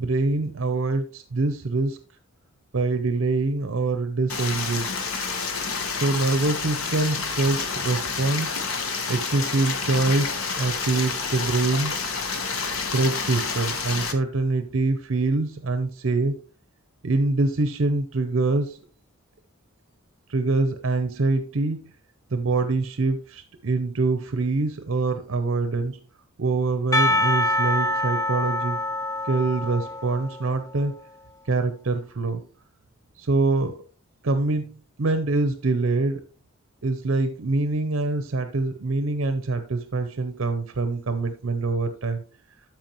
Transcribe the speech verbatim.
Brain avoids this risk by delaying or disengage. So nervous system stress response, excessive choice activates the brain threat system. Uncertainty feels unsafe. Indecision triggers triggers anxiety. The body shifts into freeze or avoidance. Overwhelm is like psychological response, not a character flaw. So commitment is delayed. Is like meaning and satis- meaning and satisfaction come from commitment over time.